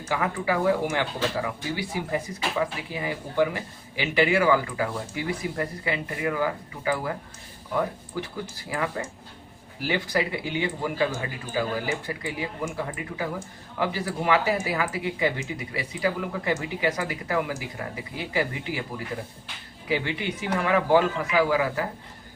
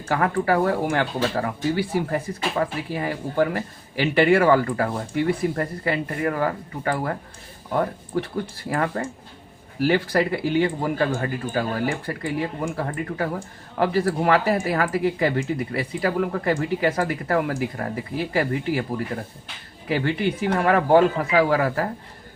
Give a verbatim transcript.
कहाँ टूटा हुआ है वो मैं आपको बता रहा हूँ। पीवी सिम्फेसिस के पास देखिए यहाँ ऊपर में इंटीरियर वाल टूटा हुआ है, पीवी सिम्फेसिस का इंटीरियर वाल टूटा हुआ है, और कुछ कुछ यहाँ पे लेफ्ट साइड का इलियक बोन का भी हड्डी टूटा हुआ है, लेफ्ट साइड का इलियक बोन का हड्डी टूटा हुआ है। अब जैसे घुमाते हैं तो यहाँ तक एक कैविटी दिख रहा है। एसिटाबुलम का कैविटी कैसा दिखता है वो मैं दिख रहा है, देखिए ये कैविटी है पूरी तरह से, कैविटी इसी में हमारा बॉल फंसा हुआ रहता है।